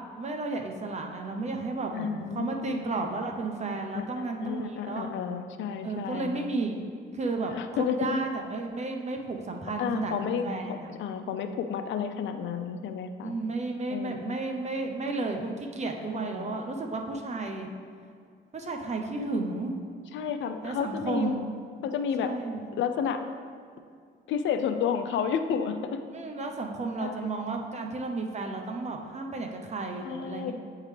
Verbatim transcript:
ไม่เราอยากอิสระไงเราไม่อยากให้แบบพอมันตีกรอบแล้วเราเป็นแฟนแล้วต้องนั้นต้องแล้วใช่ใช่ก็เลยไม่มีคือแบบทุกด้านแต่ไม่ไม่ไม่ผูกสัมพันธ์ขนาดเป็นแฟนอ่าพอไม่ผูกมัดอะไรขนาดนั้นใช่ไหมคะไม่ไม่ไม่ไม่ไม่ไม่เลยขี้เกียจด้วยแล้วรู้สึกว่าผู้ชายผู้ชายไทยขี้หึงใช่ค่ะเขาจะมีเขาจะมีแบบลักษณะพิเศษส่วนตัวของเขาอยู่แล้วสังคมเราจะมองว่าการที่เรามีแฟนเราต้องแบบห้ามไปไหนกับใครอะไรอย่างเงี้ย